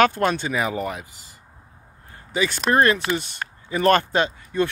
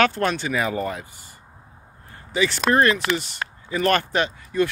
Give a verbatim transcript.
loved ones in our lives. The experiences in life that you've